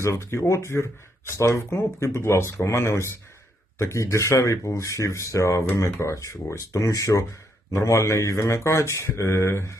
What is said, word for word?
такий отвір, вставив кнопку і, будь ласка, у мене ось такий дешевий получився вимикач. Ось. Тому що нормальний вимикач е,